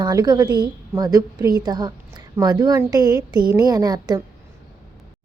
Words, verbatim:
నాలుగవది మధుప్రీత. మధు అంటే తేనె అని అర్థం.